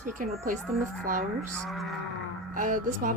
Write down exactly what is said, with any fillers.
You can replace them with flowers. Uh, this mob